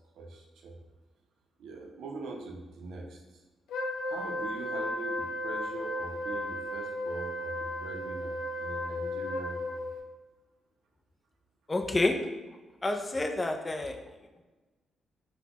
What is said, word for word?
question. Yeah, moving on to the next. How do you handle the pressure of being the firstborn or the breadwinner in a Nigerian home? Okay, I'll say that uh,